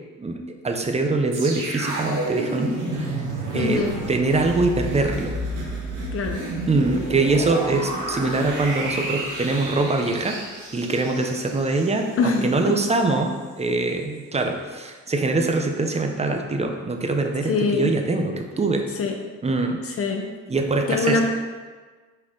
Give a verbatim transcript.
mm, al cerebro le duele físicamente, dijeron, eh, tener algo y perderlo. Claro. Mm, que y eso es similar a cuando nosotros tenemos ropa vieja y queremos deshacernos de ella, aunque no la usamos, eh, claro, se genera esa resistencia mental al tiro. No quiero perder sí. esto que yo ya tengo, que obtuve. Sí, mm. sí. Y es por escasez.